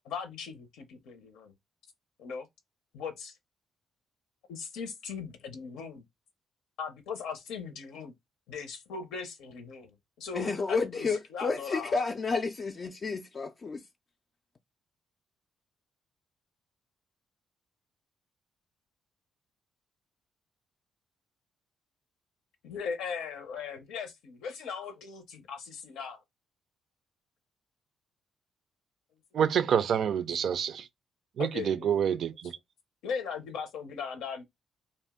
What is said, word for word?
About literally three people in the room, you know. But I still stood at the room. And because I was still with the room, there is progress in the room. So what do you political analysis with this purpose? Yeah, uh, uh, V S P, what thing I want do to assist you now? What's it concern me with this assist? Make it Okay. they go where they go. You know, I give us something and then